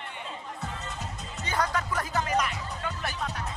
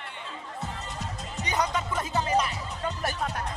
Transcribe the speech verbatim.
di Hantar Pula hingga Melai, dan Pula hingga